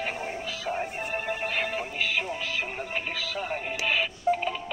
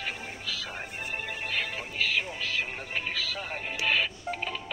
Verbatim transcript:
твою сани, понесемся над лесами.